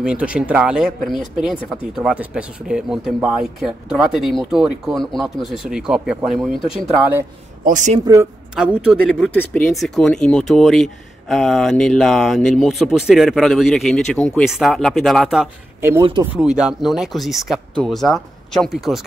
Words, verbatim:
movimento centrale, per mia esperienza, infatti li trovate spesso sulle mountain bike, trovate dei motori con un ottimo sensore di coppia qua nel movimento centrale. Ho sempre avuto delle brutte esperienze con i motori uh, nella, nel mozzo posteriore, però devo dire che invece con questa la pedalata è molto fluida, non è così scattosa, c'è un piccolo